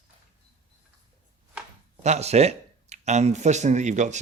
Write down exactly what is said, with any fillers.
That's it. And first thing that you've got to